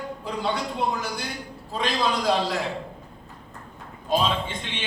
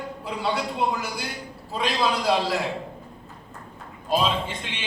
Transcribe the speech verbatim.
और महत्व உள்ளது, குறைவானது அல்ல. और इसलिए